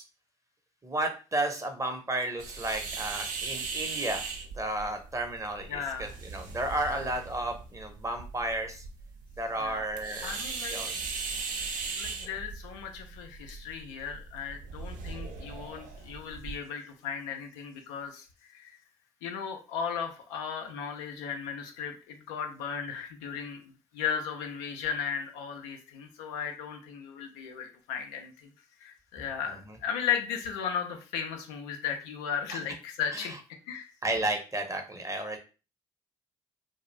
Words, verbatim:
What does a vampire looks like uh, in India? The terminology is Yeah. because you know there are a lot of you know vampires that Yeah. are I mean, you like, know like there is so much of a history here. I don't think you won't, you will be able to find anything because you know all of our knowledge and manuscript it got burned during years of invasion and all these things. So I don't think you will be able to find anything. Yeah, mhm. I mean, like this is one of the famous movies that you are like searching. I like that actually. I already